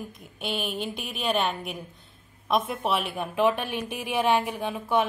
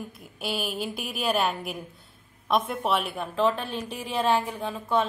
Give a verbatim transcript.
Interior angle of A polygon. Total interior angle కనుక్కోవాలి